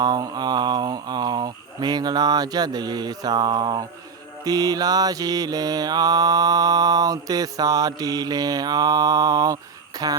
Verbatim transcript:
အောင်အောင်အောင်မင်္ဂလာကျက်တရေဆောင်တီလာရှိလင်အောင်သစ္စာတီလင်အောင်ခံ